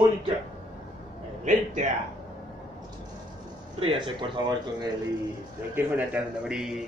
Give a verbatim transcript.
Mónica, Elita, ríase por favor con él y que es una tan abril.